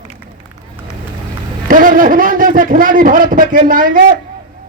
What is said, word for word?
अगर रहमान जैसे खिलाड़ी भारत में खेलने आएंगे